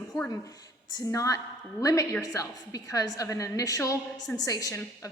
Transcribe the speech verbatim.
important to not limit yourself because of an initial sensation of